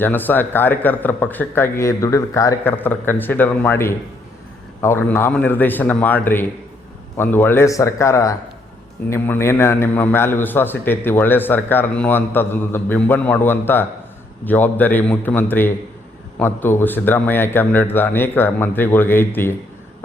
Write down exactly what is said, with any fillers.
ಜನಸ ಕಾರ್ಯಕರ್ತರ ಪಕ್ಷಕ್ಕಾಗಿ ದುಡಿದ ಕಾರ್ಯಕರ್ತರ ಕನ್ಸಿಡರ್ ಮಾಡಿ ಅವ್ರನ್ನ ನಾಮನಿರ್ದೇಶನ ಮಾಡಿರಿ. ಒಂದು ಒಳ್ಳೆಯ ಸರ್ಕಾರ ನಿಮ್ಮನ್ನೇನು ನಿಮ್ಮ ಮೇಲೆ ವಿಶ್ವಾಸ ಇಟ್ಟೈತಿ, ಒಳ್ಳೆಯ ಸರ್ಕಾರ ಅನ್ನುವಂಥದ್ದು ಬಿಂಬನ ಮಾಡುವಂಥ ಜವಾಬ್ದಾರಿ ಮುಖ್ಯಮಂತ್ರಿ ಮತ್ತು ಸಿದ್ದರಾಮಯ್ಯ ಕ್ಯಾಬಿನೆಟ್ದ ಅನೇಕ ಮಂತ್ರಿಗಳಿಗೆ ಐತಿ.